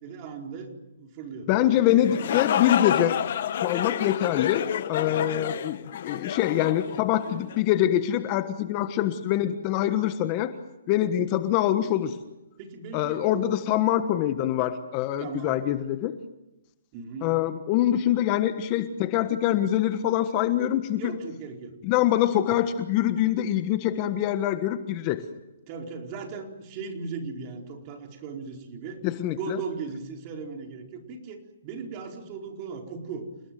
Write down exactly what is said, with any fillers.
Biri anında fırlıyordu. Bence Venedik'te bir gece kalmak yeterli. Ee, şey yani sabah gidip bir gece geçirip ertesi gün akşamüstü Venedik'ten ayrılırsan eğer Venedik'in tadını almış olursun. Peki, ee, orada da San Marco Meydanı var, ee, tamam. Güzel gezilecek. Ee, onun dışında yani şey teker teker müzeleri falan saymıyorum çünkü yok, inan bana sokağa çıkıp yürüdüğünde ilgini çeken bir yerler görüp gireceksin. Tabii tabii. Zaten şehir müze gibi yani. Toptan açık hava müzesi gibi. Kesinlikle. Gondol gezisi söylemene gerek yok. Peki benim bir hassas olduğum konu var. Koku.